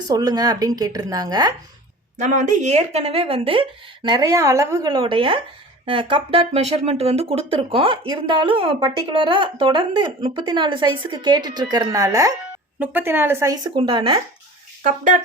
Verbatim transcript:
சொல்லுங்க அப்படின்னு கேட்டிருந்தாங்க. நம்ம வந்து ஏற்கனவே வந்து நிறைய அளவுகளுடைய கப் டாட் மெஷர்மெண்ட் வந்து கொடுத்துருக்கோம். இருந்தாலும் பர்டிகுலராக தொடர்ந்து முப்பத்தி நாலு சைஸுக்கு கேட்டுட்ருக்கறனால முப்பத்தி நாலு சைஸுக்கு உண்டான கப் டாட்